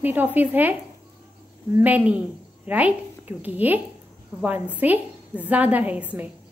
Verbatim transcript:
कितनी टॉफीज है? Many, right, क्योंकि ये वन से ज्यादा है इसमें।